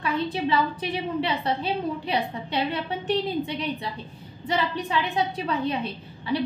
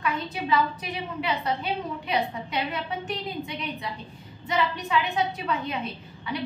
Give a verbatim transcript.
काहीचे ब्लाऊजचे जे मुंडे असतात हे मोठे असतात, त्यावेळी आपण तीन इंच घ्यायचं आहे. जर आपली साडेसातची बाही आहे आणि